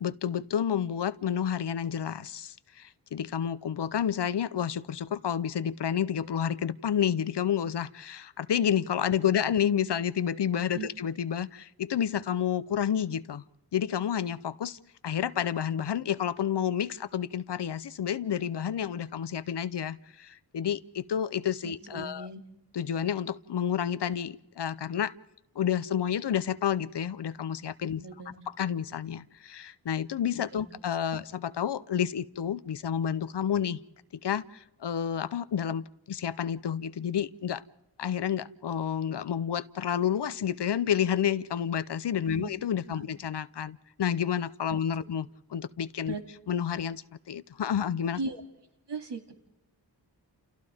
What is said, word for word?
betul-betul membuat menu harian yang jelas. Jadi kamu kumpulkan misalnya, wah syukur-syukur kalau bisa di-planning tiga puluh hari ke depan nih, jadi kamu nggak usah artinya gini, kalau ada godaan nih misalnya tiba-tiba datang tiba-tiba, itu bisa kamu kurangi gitu. Jadi kamu hanya fokus akhirnya pada bahan-bahan ya kalaupun mau mix atau bikin variasi sebenarnya dari bahan yang udah kamu siapin aja. Jadi itu itu sih, eee, Oke. tujuannya untuk mengurangi tadi, eee, karena udah semuanya tuh udah settle gitu ya, udah kamu siapin selama Bener. sepekan misalnya. Nah itu bisa tuh, Mhm. eee, siapa tahu list itu bisa membantu kamu nih ketika, eee, apa, dalam persiapan itu gitu. Jadi nggak akhirnya nggak, eee, nggak membuat terlalu luas gitu kan pilihannya, kamu batasi dan memang itu udah kamu rencanakan. Nah gimana kalau menurutmu untuk bikin Berat menu harian seperti itu? Heeh heeh, gimana? iya, iya sih, Kak.